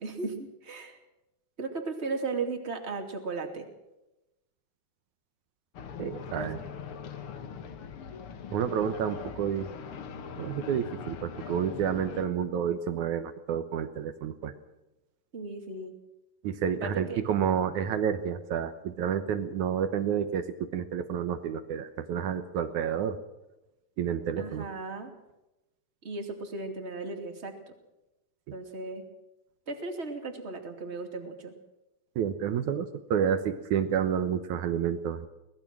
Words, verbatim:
Creo que prefiero ser alérgica al chocolate. Eh, a ver, una pregunta un poco, di- un poquito difícil, pues, porque últimamente el mundo hoy se mueve más que todo con el teléfono, pues. Sí, sí. Y, se- ajá, ¿Cuánto y qué? como es alergia, o sea, literalmente no depende de que si tú tienes teléfono o no, sino que las personas a tu alrededor tienen teléfono. Ajá. Y eso posiblemente me da alergia, exacto. Sí, Entonces, prefiero ser alérgica al chocolate, aunque me guste mucho. sí, aunque es muy sabroso, todavía sí- siguen quedando muchos alimentos